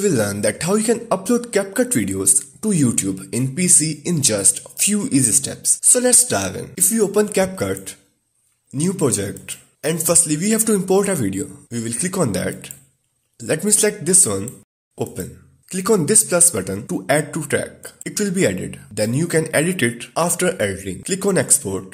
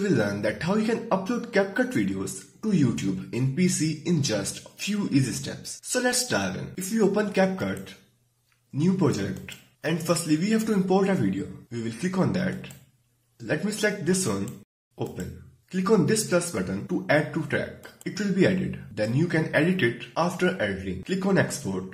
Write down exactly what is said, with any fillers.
We'll learn that how you can upload CapCut videos to YouTube in P C in just few easy steps. So let's dive in. If we open CapCut, new project, and firstly we have to import a video. We will click on that. Let me select this one, open. Click on this plus button to add to track. It will be added. Then you can edit it after editing. Click on export.